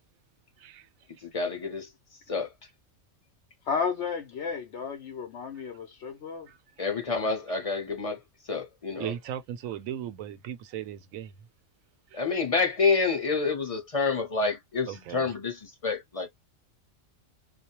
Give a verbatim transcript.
He just got to get it sucked. How's that gay, dog? You remind me of a strip club? Every time I, I got to get my sucked, you know. Yeah, he talking to a dude, but people say that it's gay. I mean, back then, it, it was a term of, like, it was okay. a term of disrespect. Like,